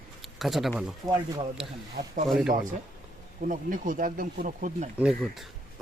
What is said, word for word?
কাঁচাটা ভালো, কোয়ালিটি ভালো, দেখেন হাত পা আছে, কোনো নিখুঁত, একদম কোনো খুঁত নাই, নিখুঁত।